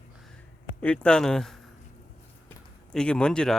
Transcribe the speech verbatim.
일단은 이게 뭔지를